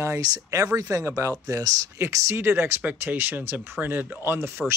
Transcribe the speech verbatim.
nice. Everything about this exceeded expectations and printed on the first